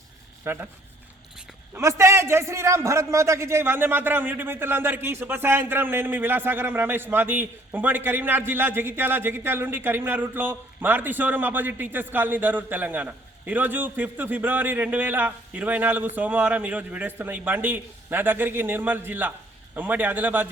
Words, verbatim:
నమస్తే, జై శ్రీరామ్, భారత్ మాతాకి జై, వందే మాతరం. యూట్యూబ్ మిత్రులందరికీ శుభ సాయంత్రం. నేను మీ విలాసాగరం రమేష్. మాది ఉమ్మడి కరీంనగర్ జిల్లా జగిత్యాల. జగిత్యాల నుండి కరీంనగర్ రూట్లో Maruti showroom opposite teachers colony, Darur, Telangana. ఈరోజు ఫిఫ్త్ ఫిబ్రవరి రెండు వేల ఇరవై నాలుగు సోమవారం. ఈరోజు విడేస్తున్న ఈ బండి నా దగ్గరికి నిర్మల్ జిల్లా, ఉమ్మడి ఆదిలాబాద్